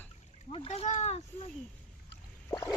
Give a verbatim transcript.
মোটা গাছ নাকি